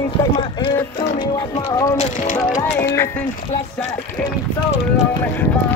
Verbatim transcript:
Take my ass to me, watch my homie, but I ain't listen. Like shot, and he told on me.